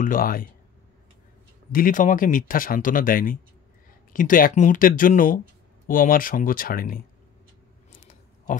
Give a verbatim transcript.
বলল, আয়। দিলীপ আমাকে মিথ্যা সান্ত্বনা দেয়নি, কিন্তু এক মুহূর্তের জন্য ও আমার সঙ্গ ছাড়েনি।